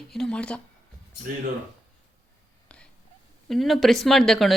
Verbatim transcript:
ಏನೋ ಮಾಡ್ದ, ಇನ್ನೂ ಪ್ರೆಸ್ ಮಾಡ್ದೆ ಕಣೋ.